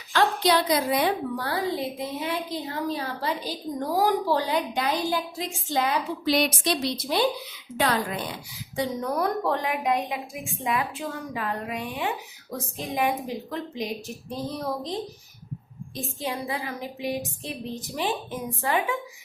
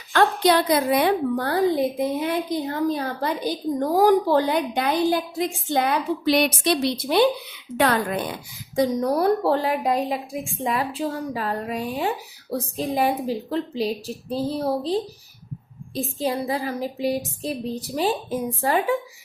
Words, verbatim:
अब क्या कर रहे हैं, मान लेते हैं कि हम यहाँ पर एक non polar dielectric slab plates के बीच में डाल रहे हैं। तो नॉन पोलर डाइलेक्ट्रिक स्लैब जो हम डाल रहे हैं उसकी लेंथ बिल्कुल प्लेट जितनी ही होगी। इसके अंदर हमने प्लेट्स के बीच में इंसर्ट